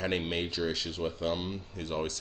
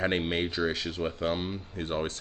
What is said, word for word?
had any major issues with him. He's always